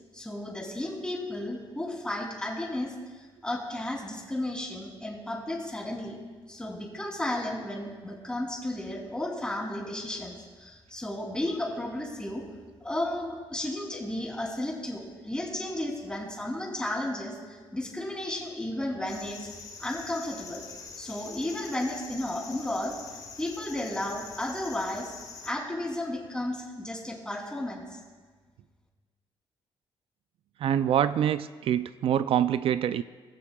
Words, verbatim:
So the same people who fight against a caste discrimination in public suddenly so become silent when it comes to their own family decisions. So being a progressive um, shouldn't be a selective. Real change is when someone challenges discrimination even when it's uncomfortable. So even when it's involves people they love, otherwise activism becomes just a performance. And what makes it more complicated